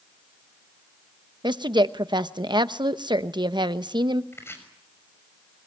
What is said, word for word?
Mister Dick professed an absolute certainty of having seen him